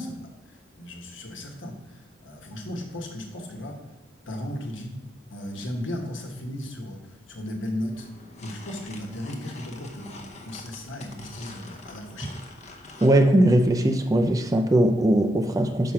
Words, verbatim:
je suis sûr et certain. Euh, franchement, je pense que, je pense que là, tu as vraiment tout dit. Euh, J'aime bien quand ça finit sur, sur des belles notes. Et je pense qu'il y a des qu'on se laisse là et qu'on se dise à la prochaine. Ouais, qu'on y réfléchisse, qu'on réfléchisse un peu aux, aux, aux phrases qu'on s'écoute.